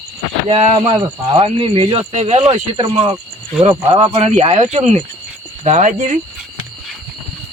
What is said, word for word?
ત્યાં અમારે ભાવાની મેલ્યો તે વહેલો ક્ષેત્રમાં થોડો ભાવા પણ હજી આવ્યો છે ને ગાવા જેવી